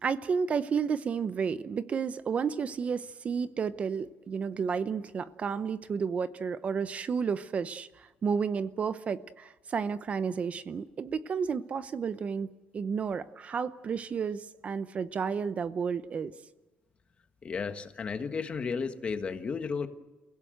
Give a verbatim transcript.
I think I feel the same way because once you see a sea turtle, you know, gliding cl- calmly through the water or a shoal of fish moving in perfect synchronization, it becomes impossible to in- ignore how precious and fragile the world is. Yes, and education really plays a huge role.